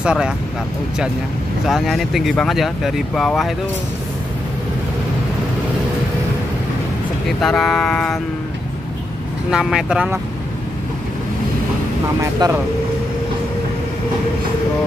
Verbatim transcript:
besar ya hujannya, soalnya ini tinggi banget ya, dari bawah itu sekitaran enam meteran lah, enam meter.